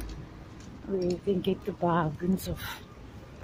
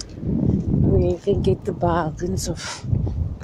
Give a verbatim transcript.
we can get the bargains of